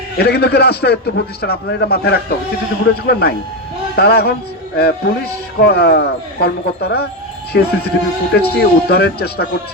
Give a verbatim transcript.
এটা কিন্তু রাষ্ট্রায়ত্ত প্রতিষ্ঠান, আপনারা এটা মাথায় রাখতে হবে। সিসিটিভি ফুটেজগুলো নাই, তারা এখন পুলিশ কর্মকর্তারা সেই সিসিটিভি ফুটেজটি উদ্ধারের চেষ্টা করছে।